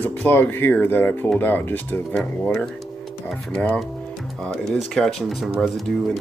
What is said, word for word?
There's a plug here that I pulled out just to vent water uh, for now. Uh, it is catching some residue in